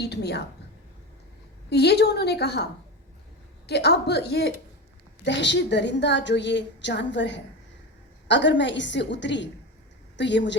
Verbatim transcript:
ईट me up. ये जो उन्होंने कहा कि अब ये दहशत दरिंदा जो ये जानवर है, अगर मैं इससे उतरी तो ये मुझे